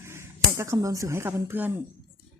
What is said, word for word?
แอนก็คำนวณสูตรให้กับเพื่อนๆ